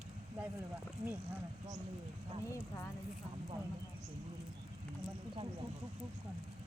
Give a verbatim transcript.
ได้ไปเลยว่ามีเท่านั้นก็มีนี่พาในที่ฟาร์มบอกมันถึงมันทุกทุกทุกทุกก่อน